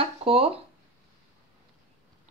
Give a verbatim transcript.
को